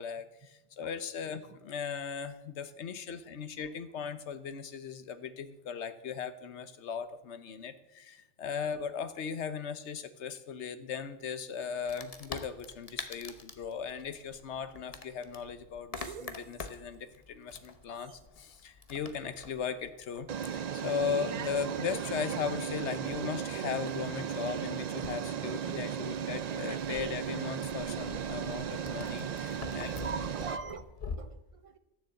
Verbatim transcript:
Like so it's uh, uh, the initial initiating point for businesses is a bit difficult, like you have to invest a lot of money in it. Uh, but after you have invested successfully, then there's uh, good opportunities for you to grow. And if you're smart enough, you have knowledge about different businesses and different investment plans, you can actually work it through. So the best choice, I would say, like you must have a government job in which you have security, that you get uh, paid every month for some amount of money. And